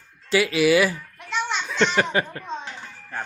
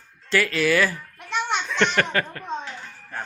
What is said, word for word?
เจ๊เอ๋ไม่ต้องหลับตาก็พอ